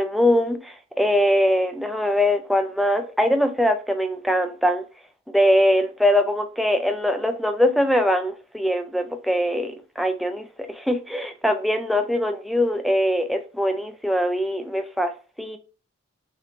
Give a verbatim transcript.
Moon, eh, déjame ver cuál más. Hay demasiadas que me encantan de él, pero como que el no- los nombres se me van siempre porque, ay, yo ni sé. También Nothing on You eh, es buenísimo, a mí me fascina.